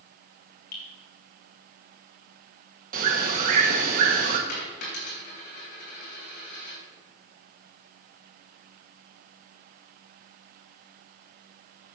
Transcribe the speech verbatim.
(no speech)